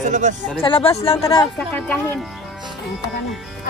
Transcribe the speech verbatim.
Sa labas. Sa labas lang, tara. Kakagahin. Tara na.